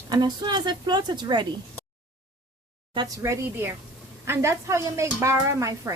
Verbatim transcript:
And as soon as it floats, it's ready. That's ready there. And that's how you make bara, my friend.